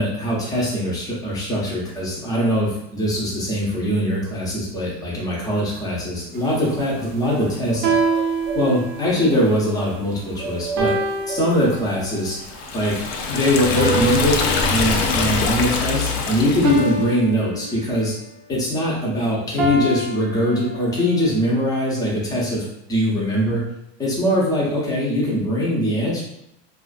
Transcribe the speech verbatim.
how testing are, stru- are structured, because I don't know if this was the same for you in your classes, but like in my college classes, a lot of the cla- a lot of the tests, well, actually there was a lot of multiple choice, but some of the classes, like they were open English and, and language tests, and you could even bring notes because it's not about can you just regurgitate or can you just memorize like the test of do you remember? It's more of like okay, you can bring the answer